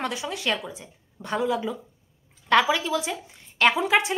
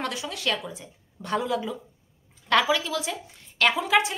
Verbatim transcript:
আমাদের সঙ্গে শেয়ার করেছে, ভালো লাগলো। তারপরে কি বলছে, এখনকার ছেলে